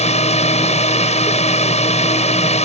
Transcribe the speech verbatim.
(no speech)